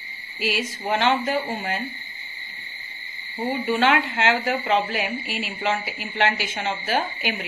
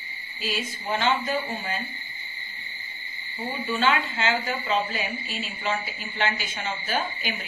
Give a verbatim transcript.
is one of the women who do not have the problem in implant implantation of the embryo.